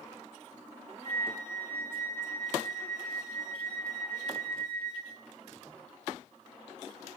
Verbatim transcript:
(no speech)